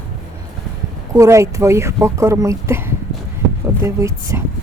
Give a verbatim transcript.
курей твоїх покормити. Подивіться.